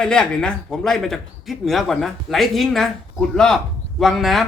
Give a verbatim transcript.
แรกเลยนะผมไล่มาจากทิศเหนือก่อนนะไหลทิ้งนะขุดลอกวังน้ำ